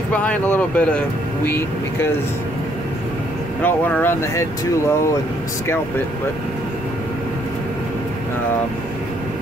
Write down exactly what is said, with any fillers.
behind a little bit of wheat because I don't want to run the head too low and scalp it, but um,